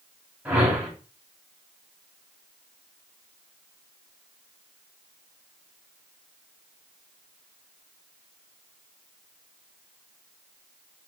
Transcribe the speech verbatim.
(no speech)